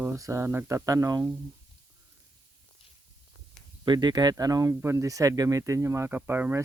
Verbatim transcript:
Sa nagtatanong, pwede kahit anong fungicide gamitin yung mga ka-farmers.